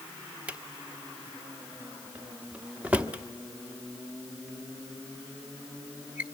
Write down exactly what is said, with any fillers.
(no speech)